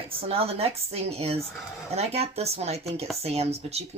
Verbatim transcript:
So now the next thing is, and I got this one I think at Sam's, but you can